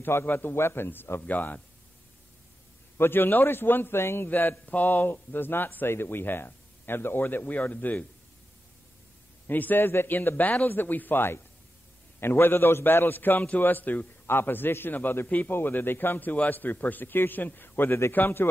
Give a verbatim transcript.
talk about the weapons of God. But you'll notice one thing that Paul does not say that we have, or that we are to do. And he says that in the battles that we fight, and whether those battles come to us through opposition of other people, whether they come to us through persecution, whether they come to